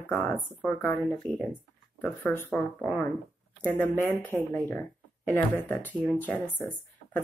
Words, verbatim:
God's for God in Ephesians, the firstborn. Then the man came later, and I read that to you in Genesis.